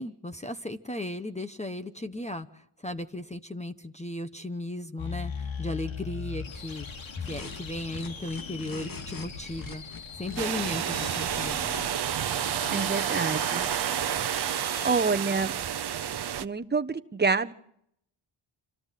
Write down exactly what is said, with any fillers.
Sim, você aceita ele e deixa ele te guiar, sabe, aquele sentimento de otimismo, né, de alegria que que é que vem aí no teu interior e que te motiva, sempre alimenta essa confiança. É verdade. Olha, muito obrigada